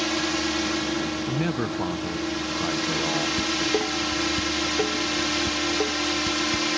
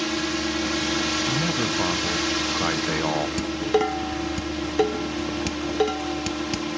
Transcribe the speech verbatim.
Never, father, cried they all.